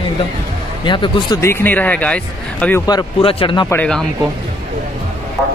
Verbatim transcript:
एकदम यहाँ पे कुछ तो दिख नहीं रहा है गाइस, अभी ऊपर पूरा चढ़ना पड़ेगा हमको।